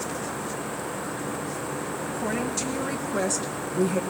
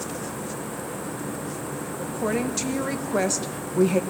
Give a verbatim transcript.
According to your request, we had